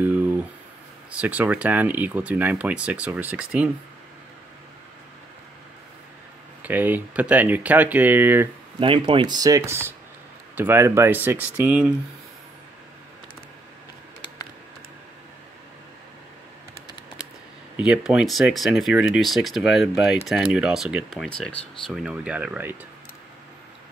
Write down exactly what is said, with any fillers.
six over ten equal to nine point six over sixteen. Okay, put that in your calculator. nine point six divided by sixteen. You get zero point six, and if you were to do six divided by ten, you would also get zero point six. So we know we got it right.